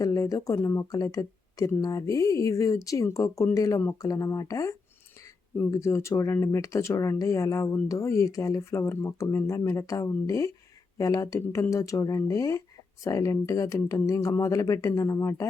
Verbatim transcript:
తినలేదు, కొన్ని మొక్కలు అయితే తిన్నవి. ఇవి వచ్చి ఇంకో కుండీలో మొక్కలు అన్నమాట. ఇది చూడండి, మిడత చూడండి ఎలా ఉందో. ఈ క్యాలీఫ్లవర్ మొక్క మీద మిడత ఉండి ఎలా తింటుందో చూడండి, సైలెంట్గా తింటుంది. ఇంకా మొదలు పెట్టింది అన్నమాట.